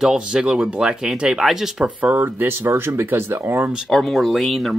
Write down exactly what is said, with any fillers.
Dolph Ziggler with black hand tape. I just prefer this version because the arms are more lean. They're